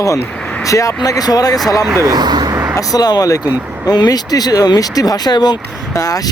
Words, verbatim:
তখন সে আপনাকে সবার আগে সালাম দেবে, আসসালামু আলাইকুম, এবং মিষ্টি মিষ্টি ভাষা এবং